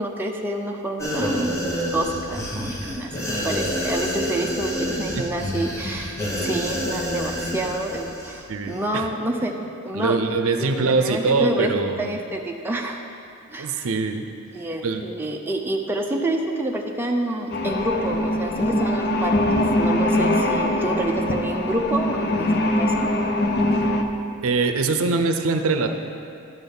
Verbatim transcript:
no crece de una forma tan tosca como el gimnasio. Parece, a veces he visto chicos en el gimnasio y se inflan demasiado. Sí. No, no sé. No, Lo, les inflados y realmente me todo, parece tan pero estético. sí. Y, Pues, este, y, y, pero siempre he visto que lo practican en grupo, o sea, siempre se van a parques. No, no sé si tú practicas también en grupo o en casa. eh, eso es una mezcla entre la